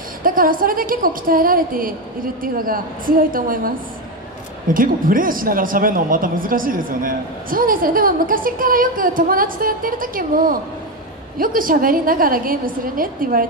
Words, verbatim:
だからそれで結構鍛えられているっていうのが強いと思います。結構プレーしながら喋るのもまた難しいですよね。そうですね。でも昔からよく友達とやってる時もよく喋りながらゲームするねって言われて